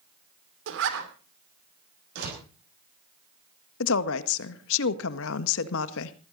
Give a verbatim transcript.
"It's all right, sir. She will come round," said Matvey.